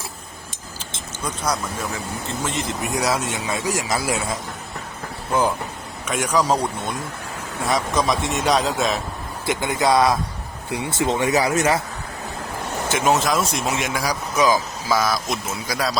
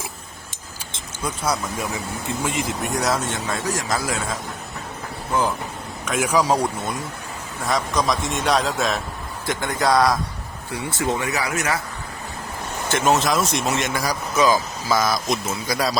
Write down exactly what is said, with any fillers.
รสชาติเหมือนเดิมเลยผมกินเมื่อยี่สิบปีที่แล้วนี่ยังไงก็อย่างนั้นเลยนะฮะก็ใครจะเข้ามาอุดหนุนนะครับก็มาที่นี่ได้ตั้งแต่เจ็ดนาฬิกาถึงสิบหกนาฬิกาด้วยนะเจ็ดโมงเช้าถึงสี่โมงเย็นนะครับก็มาอุดหนุนกันได้มา